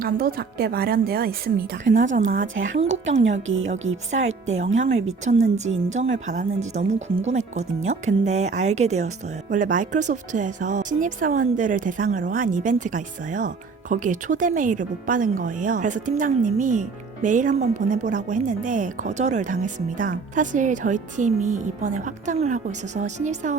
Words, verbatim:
공간도 작게 마련되어 있습니다. 그나저나 제 한국 경력이 여기 입사할 때 영향을 미쳤는지 인정을 받았는지 너무 궁금했거든요. 근데 알게 되었어요. 원래 마이크로소프트에서 신입사원들을 대상으로 한 이벤트가 있어요. 거기에 초대 메일을 못 받은 거예요. 그래서 팀장님이 메일 한번 보내보라고 했는데 거절을 당했습니다. 사실 저희 팀이 이번에 확장을 하고 있어서 신입사원